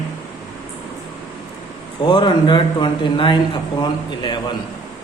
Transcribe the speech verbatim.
four hundred twenty-nine upon eleven.